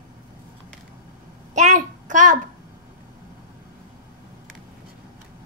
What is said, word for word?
Dad, Cub.